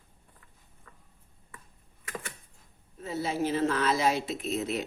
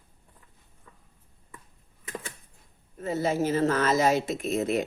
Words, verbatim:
ഇതെല്ലാം ഇങ്ങനെ നാലായിട്ട് കീറി